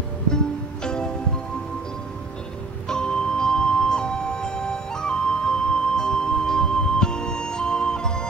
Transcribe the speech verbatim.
(no speech)